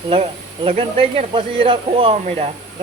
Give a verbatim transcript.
લગન થઈ ગયા ને પછી રાખવા મળ્યા.